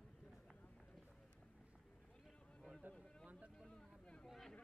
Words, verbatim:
ওয়ানটা ওয়ানটা করলে